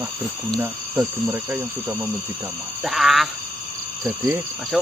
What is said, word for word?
berguna bagi mereka yang sudah membenci damai. Dah. Jadi masuk.